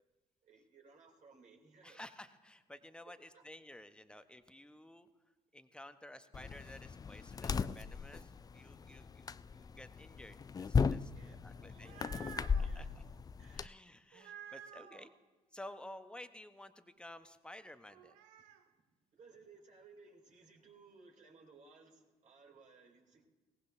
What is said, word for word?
Eh, You don't have from me. But you know what? It's dangerous. You know, if you encounter a spider that is poisonous or venomous, you you you, you get injured. That's that's uh, actually dangerous. But okay. So, uh, why do you want to become Spider-Man then? Because it, it's having a, it's easy to climb on the walls, or uh, it's